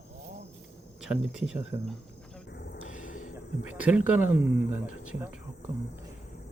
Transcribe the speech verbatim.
잔디 티샷은 매트를 깔아놓는다는 자체가 조금